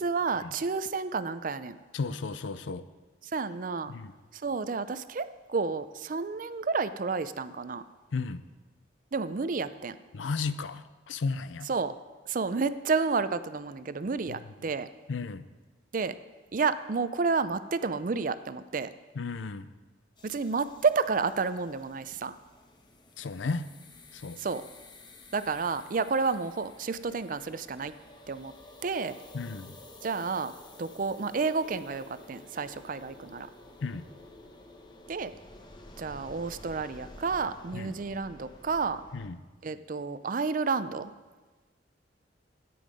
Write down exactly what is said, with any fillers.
実は抽選かなんかやねん。そうそうそうそそうやんう。うな。ん。そうで、私結構さんねんぐらいトライしたんかな。うん。でも無理やってん。マジか。そうなんや。そうそうめっちゃ運悪かったと思うねんけど無理やって、うん。でいやもうこれは待ってても無理やって思って、うん。別に待ってたから当たるもんでもないしさ。そうね。そう。そうだからいやこれはもうほシフト転換するしかないって思って、うん。じゃあどこ、まあ、英語圏が良かったん最初海外行くなら。うん。でじゃあオーストラリアかニューうん。ジーランドかうん。えっとアイルランド